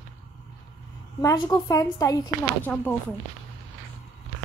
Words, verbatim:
Magical fence that you cannot jump over.